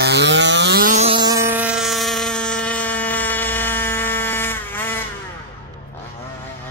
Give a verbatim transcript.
(no speech)